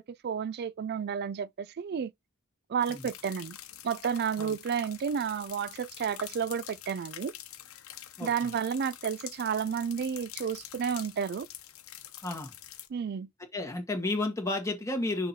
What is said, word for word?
కి ఫోను చేయకుండా ఉండాలని చెప్పేసి వాళ్ళకి హ్మ్. పెట్టానండి. మొత్తం నా అవును. గ్రూప్‌లో ఏంటి నా వాట్సాప్ స్టేటస్‌లో గూడా పెట్టానది. ఓకే. దానివల్ల నాకు తెలిసి చాలామంది చూసుకునే ఉంటారు. ఆహా! హ్మ్. అంటే, అంటే మీ వంతు బాధ్యతగా మీరు